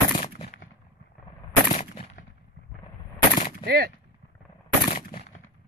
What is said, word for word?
Hit.